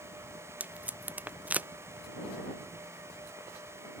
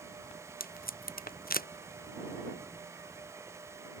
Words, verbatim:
(no speech)